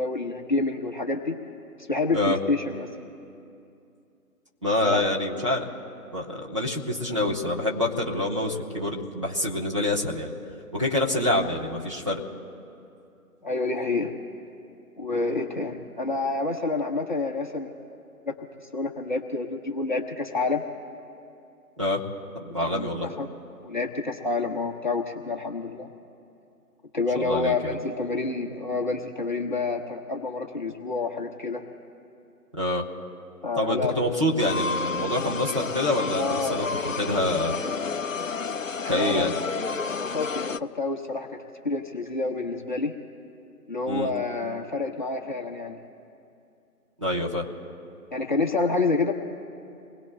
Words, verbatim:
والجيمنج والحاجات دي، بس بحب البلاي آه. ستيشن مثلا. ما يعني مش عارف، ما- ماليش في البلاي ستيشن قوي الصراحه، بحب اكتر اللي هو الماوس والكيبورد، بحس بالنسبه لي اسهل يعني، وكده كده نفس اللعب يعني ما فيش فرق. ايوه دي حقيقة. وايه تاني؟ انا مثلا عامة يعني مثلا ده كنت لسه بقول لك، انا لعبت دوجي بول، لعبت كاس عالم اه طب مع عالمي والله. المنتخب، ولعبت كاس عالم اه بتاع وكسبنا الحمد لله. كنت ما بقى شاء اللي الله هو عليك يعني. بنزل تمارين، اه بنزل تمارين بقى تل- اربع مرات في الاسبوع وحاجات كده. اه طب آه انت لا كنت كانت مبسوط يعني الموضوع كان بسطك كده، ولا انت بس اه كنت واخدها لا كايه لا يعني؟ اتبسطت اتبسطت قوي الصراحة، كانت اكسبيرينس لذيذة قوي بالنسبة لي، اللي هو امم فرقت معايا فعلا يعني. ايوه فاهم. يعني كان نفسي اعمل حاجة زي كده